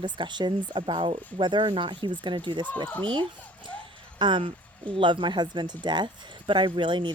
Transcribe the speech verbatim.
discussions about whether or not he was going to do this with me. Um, love my husband to death, but I really need